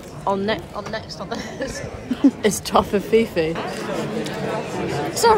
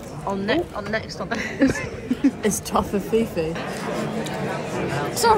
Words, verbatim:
On, ne on next on this is tougher Fifi. So